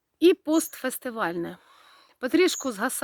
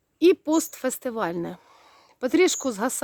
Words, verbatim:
І постфестивальне. Потрішку згасає.